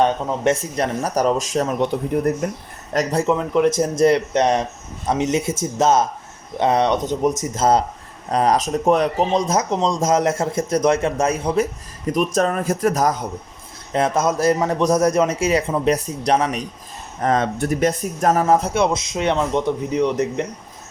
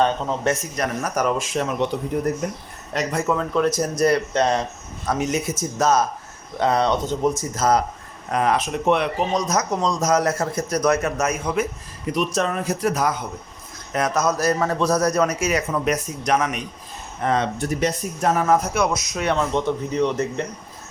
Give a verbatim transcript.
এখনও বেসিক জানেন না তারা অবশ্যই আমার গত ভিডিও দেখবেন। এক ভাই কমেন্ট করেছেন যে আমি লিখেছি দা অথচ বলছি ধা। আসলে কোমল ধা কোমল ধা লেখার ক্ষেত্রে দয়কার দায়ী হবে, কিন্তু উচ্চারণের ক্ষেত্রে ধা হবে। তাহলে মানে বোঝা যায় যে অনেকেরই এখনও বেসিক জানা নেই। যদি বেসিক জানা না থাকে অবশ্যই আমার গত ভিডিও দেখবেন।